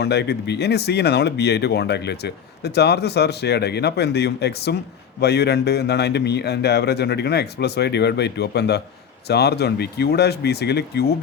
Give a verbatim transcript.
Contact with B. ഇനി സീനെ നമ്മൾ B ആയിട്ട് കോൺടാക്റ്റിൽ വെച്ച് the charges are shared again. അപ്പോൾ എന്ത് ചെയ്യും, എക്സും വൈയും രണ്ട് എന്താണ് അതിൻ്റെ മീ അതിൻ്റെ ആവറേജ് കണ്ടുപിടിക്കണം X plus Y divide by two. അപ്പോൾ എന്താ charge on B Q dash B സിക്കൽ Q